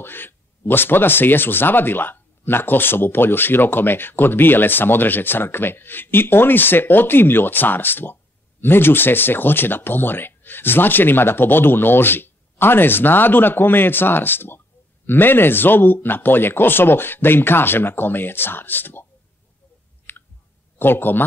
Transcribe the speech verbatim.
Gospoda se jesu zavadila na Kosovu polju širokome kod bijele samodreže crkve i oni se otimlju od carstvo. Među se se hoće da pomore, zlaćenima da pobodu u noži, a ne znadu na kome je carstvo. Mene zovu na polje Kosovo da im kažem na kome je carstvo. Koliko